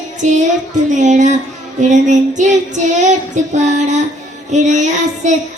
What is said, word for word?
ചേർത്ത് നേടാ ഇടനെഞ്ചിൽ ചേർത്ത് പാടാ ഇടയാസ